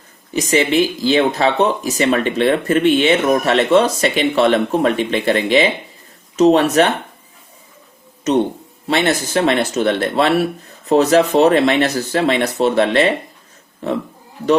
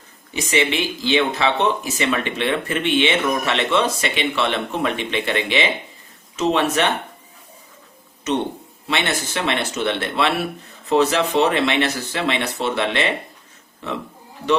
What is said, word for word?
इससे भी ये उठा को इसे मल्टीप्लाई करें, फिर भी ये रो उठा ले को सेकेंड कॉलम को मल्टीप्लाई करेंगे। टू वन जा टू, माइनस इससे माइनस टू डाल दे, वन फोर जा फोर, माइनस इससे माइनस फोर डाल ले, दो